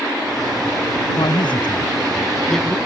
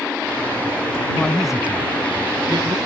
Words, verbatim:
Quite hesitant. But, but